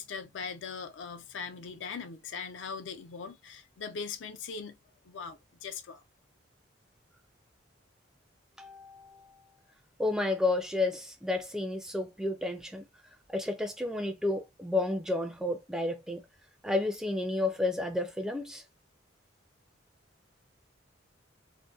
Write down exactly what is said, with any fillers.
struck by the uh, family dynamics and how they evolved. The basement scene, wow, just wow. Oh my gosh, yes, that scene is so pure tension. It's a testimony to Bong Joon-ho directing. Have you seen any of his other films?